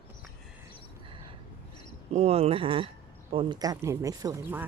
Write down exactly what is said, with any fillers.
ม่วงนะคะปนกัดเห็นไหมสวยมาก